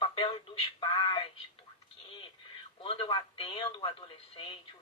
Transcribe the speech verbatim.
papel dos pais, porque quando eu atendo o adolescente, o